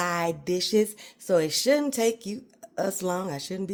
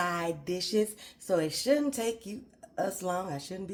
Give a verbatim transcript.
side dishes, so it shouldn't take you us long. I shouldn't be